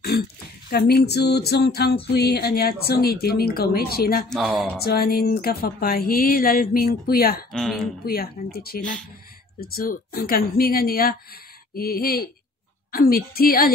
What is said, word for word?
cái mình chú trong thang pui anh ya trong ý thì mình cầu mấy chuyện na cho nên cái pháp bài hi là mình pui à mình pui à anh thì chuyện na chú cái mình anh ya ý hey amit thi